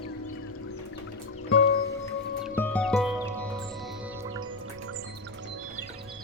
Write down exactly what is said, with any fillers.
(no speech)